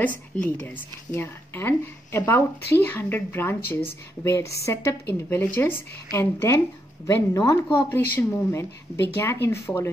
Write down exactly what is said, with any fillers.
leaders. Yeah, and about three hundred branches were set up in villages, and then when non-cooperation movement began in following